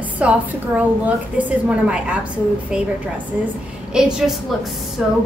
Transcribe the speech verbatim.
Soft girl look. This is one of my absolute favorite dresses. It just looks so